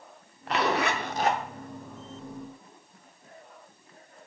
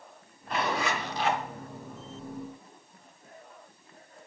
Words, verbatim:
(no speech)